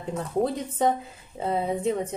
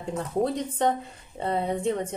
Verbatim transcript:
находится, сделать